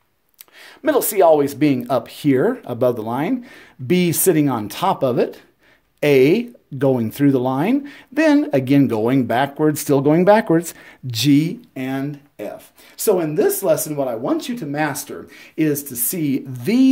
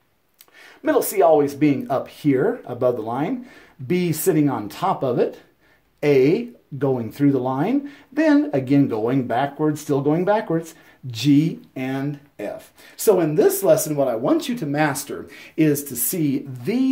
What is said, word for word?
Middle C always being up here above the line, B sitting on top of it, A going through the line, then again going backwards, still going backwards, G and F. So in this lesson, what I want you to master is to see these